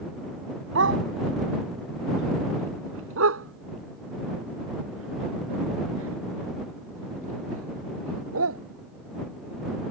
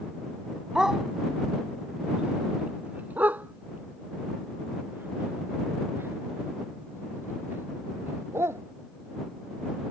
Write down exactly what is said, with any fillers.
(no speech)